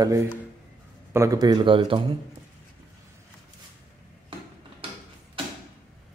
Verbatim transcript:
पहले प्लग पे लगा देता हूँ।